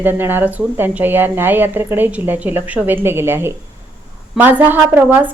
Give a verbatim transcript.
देणार असून त्यांच्या या न्याय यात्रेकडे जिल्ह्याचे लक्ष वेधले गेले आहे। माझा हा प्रवास